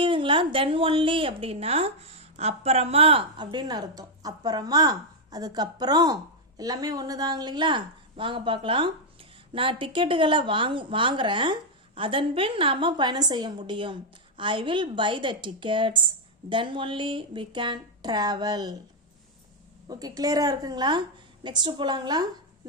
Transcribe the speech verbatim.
புரியுதுங்களா? Then only அப்படின்னா அப்புறமா அப்படின்னு அர்த்தம். அப்புறமா, அதுக்கப்புறம் எல்லாமே ஒன்று தான் இல்லைங்களா? வாங்க பார்க்கலாம். நான் டிக்கெட்டுகளை வாங் வாங்குறேன் அதன் பின் நாம் பயணம் செய்ய முடியும். I will by the tickets then only we can travel. Okay, கிளியராக இருக்குங்களா? நெக்ஸ்ட் போகலாங்களா?